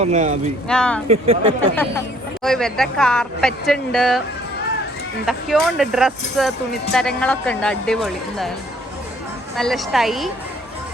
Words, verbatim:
ഇവരുടെ കാർപ്പറ്റ് ഉണ്ട്, എന്തൊക്കെയോ ഉണ്ട്, ഡ്രസ്സ് തുണിത്തരങ്ങളൊക്കെ ഉണ്ട്. അടിപൊളി, എന്തായാലും നല്ല ഇഷ്ടമായി.